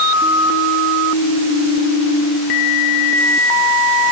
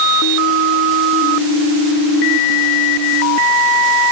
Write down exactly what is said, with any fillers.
(no speech)